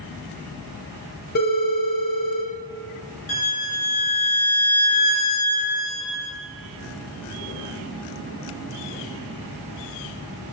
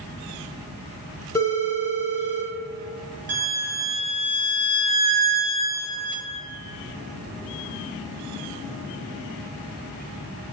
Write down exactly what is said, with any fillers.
(no speech)